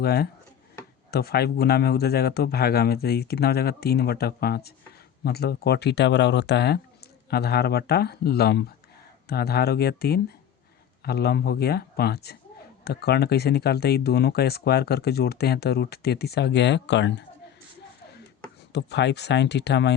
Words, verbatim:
हुआ है तो फाइव गुना में उधर जाएगा तो भागा में, तो ये कितना हो जाएगा तीन बटा पाँच, मतलब कॉट थीटा बराबर होता है आधार बटा लंब। तो आधार हो गया तीन और लंब हो गया पाँच। तो कर्ण कैसे निकालते हैं, दोनों का स्क्वायर करके जोड़ते हैं तो रूट तैंतीस आ गया है कर्ण। तो फाइव साइन थीटा